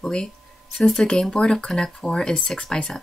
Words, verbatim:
Since the game board of Connect four is six by seven.